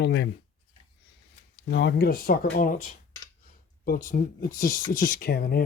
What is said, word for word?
on them. Now I can get a socket on it, but it's, it's just it's just caving out.